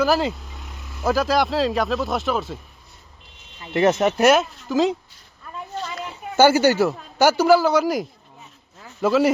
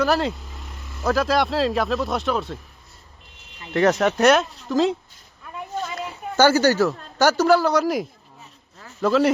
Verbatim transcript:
না নি ওইটাতে আপনি আপনি বহুত কষ্ট করছে ঠিক আছে আর তুমি তার কি তো তার তোমরা লগর নি লগর নি